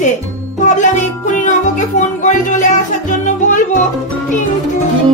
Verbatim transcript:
ভাবলাম এক্ষুনি নবকে ফোন করে চলে আসার জন্য বলবো, কিন্তু